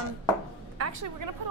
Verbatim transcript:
Um, actually, we're gonna put